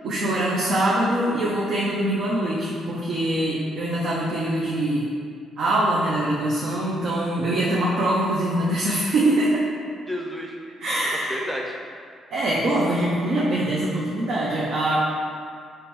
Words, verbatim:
O show era no sábado e eu voltei no domingo à noite, porque eu ainda estava em período de aula, né, da graduação, então eu ia ter uma prova, inclusive, na terça-feira. Jesus, é verdade. É, bom, eu não ia perder essa oportunidade. A